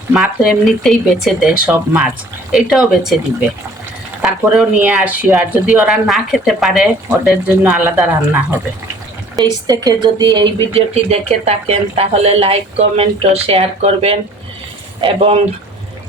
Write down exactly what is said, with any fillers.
মা তো এমনিতেই বেচে দেয় সব মাছ, এটাও বেচে দিবে। তারপরেও নিয়ে আসি, আর যদি ওরা না খেতে পারে ওদের জন্য আলাদা রান্না হবে। পেজ থেকে যদি এই ভিডিওটি দেখে থাকেন তাহলে লাইক, কমেন্ট ও শেয়ার করবেন এবং